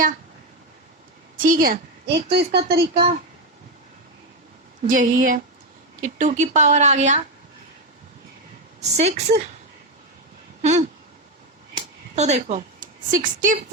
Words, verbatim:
ठीक है, एक तो इसका तरीका यही है कि टू की पावर आ गया सिक्स, हम्म तो देखो सिक्सटी